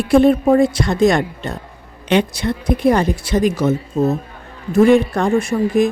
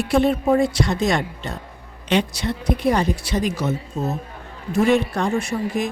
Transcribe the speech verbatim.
বিকেলের পরে ছাদে আড্ডা, এক ছাদ থেকে আরেক ছাদে গল্প, দূরের কারো সঙ্গে